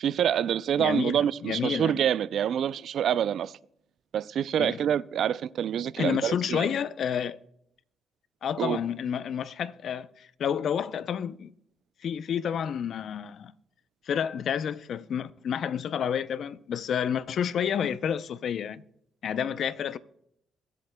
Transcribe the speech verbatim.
في فرق اندلسيه طبعا الموضوع مش مش مشهور جامد، يعني الموضوع مش مشهور ابدا اصلا، بس في فرق كده عارف انت الميوزك اللي مشهور شويه. اه, آه طبعا المشهد آه لو روحت طبعا في في طبعا آه فرق بتعزف في معهد الموسيقى العربيه طبعا، بس المشهور شويه هي الفرق الصوفيه، يعني يعني دايما تلاقي فرقه